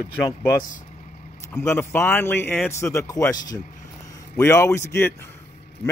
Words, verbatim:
Junk Bus. I'm going to finally answer the question. We always get